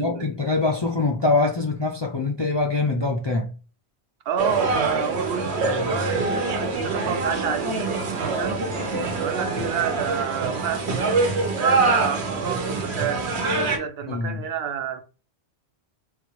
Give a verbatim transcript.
بالظبط، انت جاي بقى سخن وبتاع وعايز تثبت نفسك وان انت ايه بقى جامد بقى وبتاع. اه فهو بيقول لي بس الثقه ما بتاعتي عليه، فاهم؟ يقول لك ايه لا ده ما ده المكان هنا